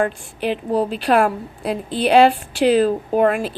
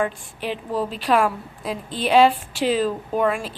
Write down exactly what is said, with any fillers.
it will become an E F two or an